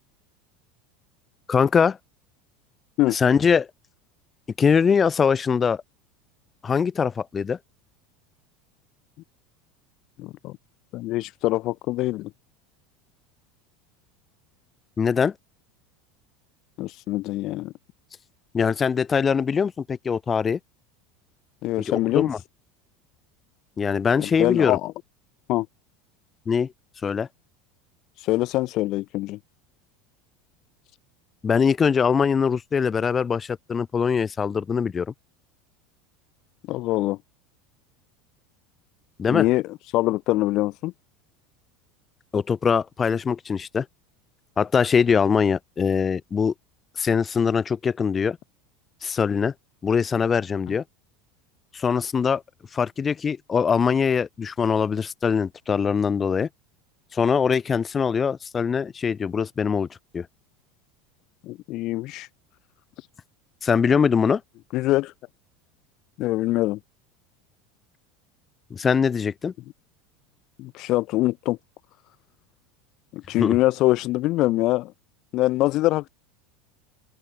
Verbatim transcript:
Kanka, Hı. sence İkinci Dünya Savaşı'nda hangi taraf haklıydı? Bence hiçbir taraf haklı değildi. Neden? Üstüne yani. Yani sen detaylarını biliyor musun peki o tarihi? Ee, Hiç sen biliyor okudun mu? musun? Yani ben şeyi Ben biliyorum. a- ha, Ne? Söyle. söyle sen söyle ilk önce. Ben ilk önce Almanya'nın Rusya ile beraber başlattığını, Polonya'ya saldırdığını biliyorum. Allah Allah. Değil mi? Niye saldırdıklarını biliyor musun? O toprağı paylaşmak için işte. Hatta şey diyor Almanya, e, bu senin sınırına çok yakın diyor Stalin'e. Burayı sana vereceğim diyor. Sonrasında fark ediyor ki o Almanya'ya düşman olabilir Stalin'in tutarlarından dolayı. Sonra orayı kendisine alıyor. Stalin'e şey diyor, burası benim olacak diyor. İyiymiş. Sen biliyor muydun bunu? Güzel. Yok bilmiyordum. Sen ne diyecektin? Bir şey yaptım unuttum. İkinci Dünya Savaşı'nda bilmiyorum ya. Yani Naziler hak